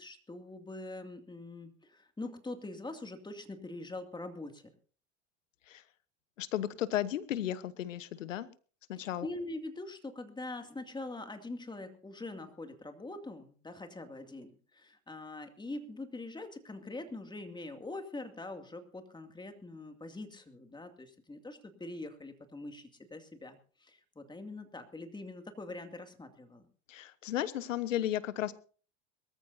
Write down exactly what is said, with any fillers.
чтобы, м, ну, кто-то из вас уже точно переезжал по работе. Чтобы кто-то один переехал, ты имеешь в виду, да? Ну, я Сначала? имею в виду, что когда сначала один человек уже находит работу, да, хотя бы один, а, и вы переезжаете конкретно уже имея офер, да, уже под конкретную позицию, да. То есть это не то, что переехали, потом ищете, да, себя. Вот, а именно так. Или ты именно такой вариант и рассматривала? Ты знаешь, на самом деле я как раз